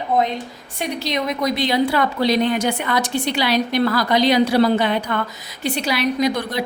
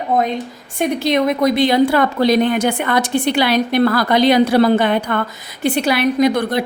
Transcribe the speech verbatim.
Oil सिद्ध किए हुए कोई भी यंत्र आपको लेने हैं। जैसे आज किसी क्लाइंट ने महाकाली यंत्र मंगाया था, किसी क्लाइंट ने दुर्गा